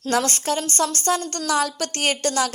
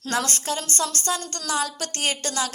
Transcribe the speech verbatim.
നമസ്കാരം. സംസ്ഥാനത്ത് നാൽപ്പത്തിയെട്ട് നഗര